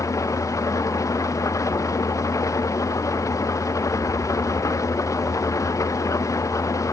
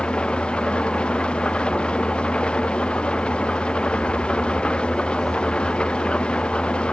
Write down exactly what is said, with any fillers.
(no speech)